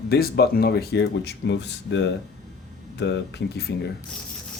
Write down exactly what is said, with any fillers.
this button over here, which moves the the pinky finger.